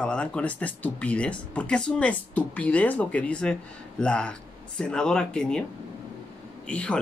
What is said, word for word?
Rabadán con esta estupidez, porque es una estupidez lo que dice la senadora Kenia. Híjole.